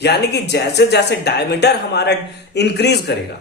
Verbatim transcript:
यानी कि जैसे जैसे डायमीटर हमारा इंक्रीज करेगा